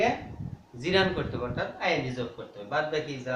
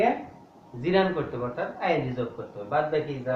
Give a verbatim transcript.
জিরান করতে হবে, অর্থাৎ আইএনজি যোগ করতে হবে। বাদ বাকি